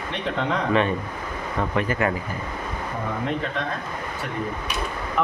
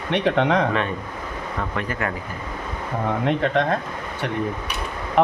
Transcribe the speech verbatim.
नहीं कटा ना? नहीं। हाँ पैसा कहाँ दिखा है? हाँ नहीं कटा है। चलिए